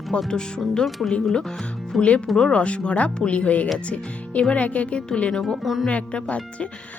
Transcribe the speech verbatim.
কত সুন্দর পুলিগুলো ফুলে পুরো রস ভরা পুলি হয়ে গেছে। এবার একে একে তুলে নেব অন্য একটা পাত্রে।